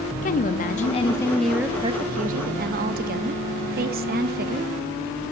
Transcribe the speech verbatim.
Can you imagine anything nearer perfect beauty than them altogether, face and figure?